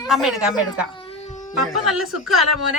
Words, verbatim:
അമ്മ എടുക്കാം അമ്മ എടുക്കാം. പപ്പ നല്ല സുഖമല്ല മോനെ.